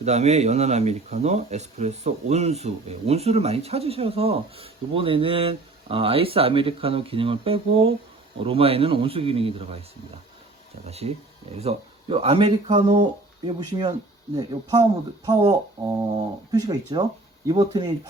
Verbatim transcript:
그 다음에 연한 아메리카노, 에스프레소, 온수. 예, 온수를 많이 찾으셔서 이번에는 아, 아이스 아메리카노 기능을 빼고 어, 로마에는 온수 기능이 들어가 있습니다. 자, 다시. 네, 그래서 요 아메리카노에 보시면 네, 요 파워 모드, 파워 어, 표시가 있죠. 이 버튼이